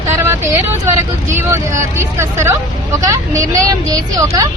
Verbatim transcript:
తర్వాత ఏ రోజు వరకు జీవో తీసుకొస్తారో ఒక నిర్ణయం చేసి ఒక